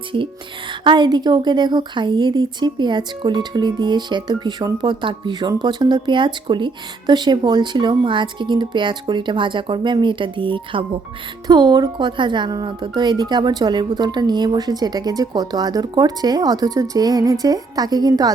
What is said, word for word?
দিচ্ছি। আর এদিকে ওকে দেখো খাইয়ে দিচ্ছি পেঁয়াজ কলি ঠলি দিয়ে। সে তো ভীষণ তার ভীষণ পছন্দ পেঁয়াজ কলি, তো সে বলছিল মা আজকে কিন্তু পেঁয়াজ কলিটা ভাজা করবে, আমি এটা দিয়েই খাবো। তো ওর কথা জানো না তো। তো এদিকে আবার জলের বোতলটা নিয়ে বসেছে, এটাকে যে কত আদর করছে, অথচ যে এনেছে তাকে কিন্তু